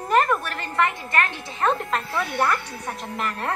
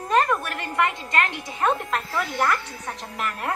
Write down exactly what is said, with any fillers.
Never would have invited Dandy to help if I thought he'd act in such a manner.